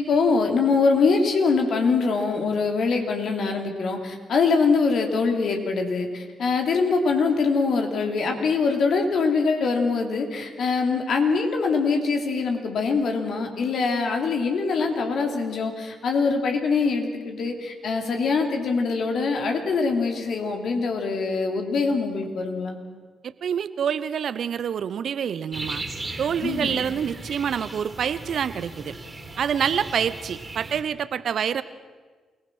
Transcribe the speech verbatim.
இப்போ நம்ம ஒரு முயற்சி ஒண்ணு பண்றோம். ஒரு வேலை பண்ணலான்னு ஆரம்பிக்கிறோம். அதுல வந்து ஒரு தோல்வி ஏற்படுது. அ திரும்ப பண்றோம், திரும்பவும் ஒரு தோல்வி. அப்படி ஒரு தொடர் தோல்விகள் வரும்போது, அம் அந் மீண்டும் அந்த முயற்சிய செய்ய நமக்கு பயம் வருமா? இல்ல அதுல என்னென்னலாம் தவறா செஞ்சோம்? அது ஒரு படிப்பினையா எடுத்துக்கிட்டு, அ சரியான திட்டமிடுதலோட அடுத்த தடவை முயற்சி செய்வோம் அப்படின்ற ஒரு உத்வேகம் உங்களுக்கு வருங்களா? எப்பயுமே தோல்விகள் அப்படிங்கிறது ஒரு முடிவே இல்லங்கம்மா. தோல்விகள்ல இருந்து நிச்சயமா நமக்கு ஒரு பயிற்சி தான் கிடைக்குது. அது நல்ல பயிற்சி. பட்டை தீட்டப்பட்ட வைரம்